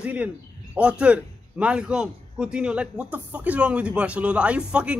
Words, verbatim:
Brazilian author Malcolm Coutinho. Like, what the fuck is wrong with you, Barcelona? Are you fucking